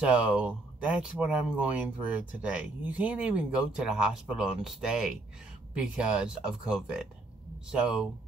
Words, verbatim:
So that's what I'm going through today. You can't even go to the hospital and stay because of COVID. So